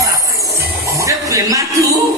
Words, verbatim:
Dia beri madu.